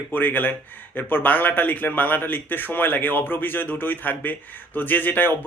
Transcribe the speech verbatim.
পড়ে গেলেন। এরপর বাংলাটা লিখলেন, বাংলাটা লিখতে সময় লাগে, অভ্র বিজয় দুটোই থাকবে। তো যে যেটাই